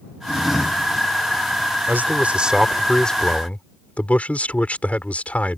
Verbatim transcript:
As there was a soft breeze blowing, the bushes to which the head was tied